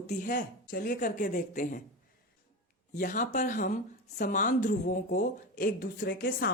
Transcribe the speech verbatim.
होती है? चलिए करके देखते हैं। यहाँ पर हम समान ध्रुवों को एक दूसरे के सामने